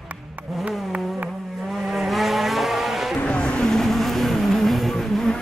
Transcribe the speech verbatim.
(no speech)